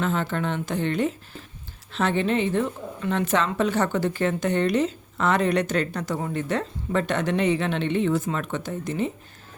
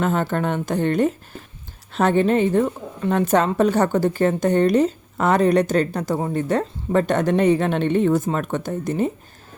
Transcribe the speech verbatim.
ಹಾಕೋಣ ಅಂತ ಹೇಳಿ. ಹಾಗೆಯೇ ಇದು ನಾನು ಸ್ಯಾಂಪಲ್ಗೆ ಹಾಕೋದಕ್ಕೆ ಅಂತ ಹೇಳಿ ಆರು ಎಳೆ ಥ್ರೆಡ್ನ ತೊಗೊಂಡಿದ್ದೆ, ಬಟ್ ಅದನ್ನೇ ಈಗ ನಾನಿಲ್ಲಿ ಯೂಸ್ ಮಾಡ್ಕೋತಾ ಇದ್ದೀನಿ.